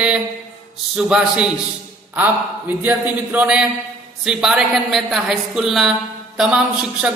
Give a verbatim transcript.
શુભાશીષ આપ વિદ્યાર્થી મિત્રોને શ્રી પારેખ એન્ડ મહેતા હાઈસ્કૂલના તમામ શિક્ષક